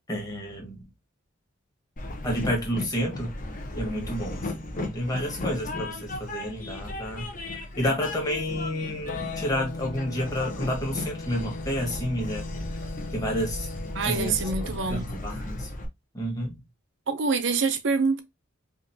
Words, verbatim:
É, ali perto do centro é muito bom. Tem várias coisas para vocês fazerem, dá pra... E dá pra também tirar algum dia pra andar pelo centro mesmo, a pé, assim, né? Tem várias Ai, deve ser dias muito bom. pra acabar. Uhum. Ô, Gui, deixa eu te perguntar.